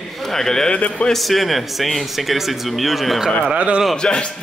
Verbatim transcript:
Ah, a galera deve conhecer, né? Sem, sem querer ser desumilde, né? Caralho, não, não. Já,